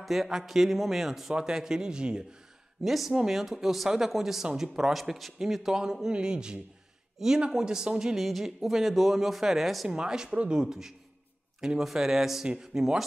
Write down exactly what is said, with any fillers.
até aquele momento, só até aquele dia. Nesse momento, eu saio da condição de prospect e me torno um lead. E na condição de lead, o vendedor me oferece mais produtos. Ele me oferece, me mostra